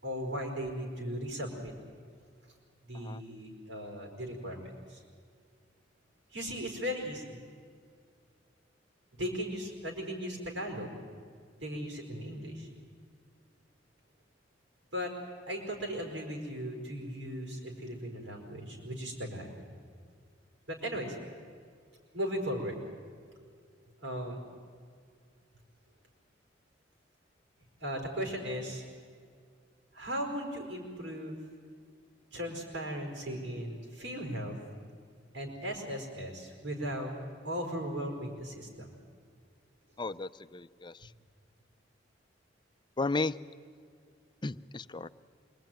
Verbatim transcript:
or why they need to resubmit Uh-huh. the uh, the requirements. You see, it's very easy. They can use uh, they can use Tagalog. They can use it in English. But I totally agree with you to use a Filipino language, which is Tagalog. But anyways, moving forward. Um, uh, the question is, how would you improve transparency in PhilHealth and S S S without overwhelming the system? Oh, that's a great question. For me, it's correct.